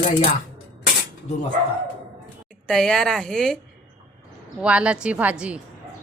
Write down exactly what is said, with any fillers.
या दोन वाजता तयार आहे वालाची भाजी.